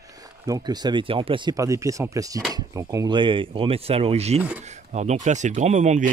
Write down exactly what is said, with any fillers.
Donc ça avait été remplacé par des pièces en plastique. Donc on voudrait remettre ça à l'origine. Alors donc là c'est le grand moment de vérifier.